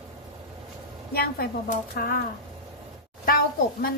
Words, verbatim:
ย่างไฟเบาๆค่ะเตากบมัน